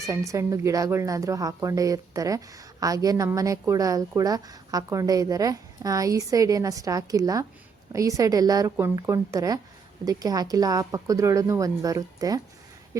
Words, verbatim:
ಸಣ್ಣ ಸಣ್ಣ ಗಿಡಗಳನ್ನಾದರೂ ಹಾಕ್ಕೊಂಡೇ ಇರ್ತಾರೆ. ಹಾಗೆ ನಮ್ಮನೆ ಕೂಡ ಅಲ್ಲಿ ಕೂಡ ಹಾಕ್ಕೊಂಡೇ ಇದ್ದಾರೆ. ಈ ಸೈಡ್ ಏನು ಅಷ್ಟು ಹಾಕಿಲ್ಲ, ಈ ಸೈಡ್ ಎಲ್ಲರೂ ಕೊಂಡ್ಕೊಳ್ತಾರೆ, ಅದಕ್ಕೆ ಹಾಕಿಲ್ಲ. ಆ ಪಕ್ಕದ್ರೊಳಗೂ ಒಂದು ಬರುತ್ತೆ.